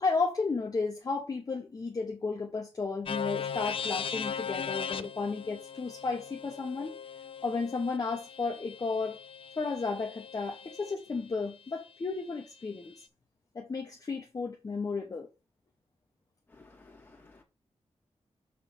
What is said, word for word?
I often notice how people eat at a Golgappa stall near start laughing together when the pani gets too spicy for someone, or when someone asks for ek aur thoda zyada khatta. It's such a simple but beautiful experience that makes street food memorable.